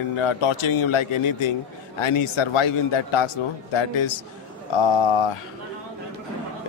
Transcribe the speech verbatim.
and uh, torturing him like anything, and he survived in that task. No, that is. Uh,